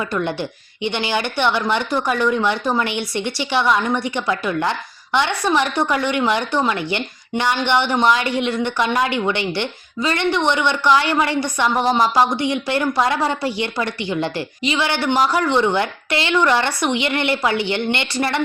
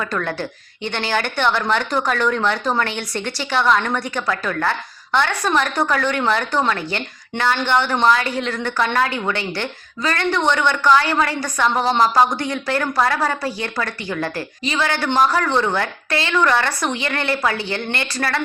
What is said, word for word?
ஏற்பட்டுள்ளது. இதனை அடுத்து அவர் மருத்துவக் கல்லூரி மருத்துவமனையில் சிகிச்சைக்காக அனுமதிக்கப்பட்டுள்ளார். அரசு மருத்துவக் கல்லூரி மருத்துவமனையின் நான்காவது மாடியிலிருந்து கண்ணாடி உடைந்து விழுந்து ஒருவர் காயமடைந்த சம்பவம் அப்பகுதியில் பெரும் பரபரப்பை ஏற்படுத்தியுள்ளது. இவரது மகள் ஒருவர் தேலூர் அரசு உயர்நிலைப் பள்ளியில் நேற்று நடந்த